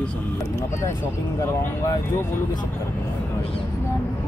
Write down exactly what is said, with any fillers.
समझो पता है, शॉपिंग करवाऊंगा, जो बोलोगे सब कर दूंगा।